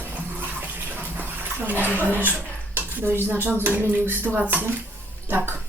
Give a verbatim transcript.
Mam nadzieję, że dość znacząco zmienił sytuację. Tak.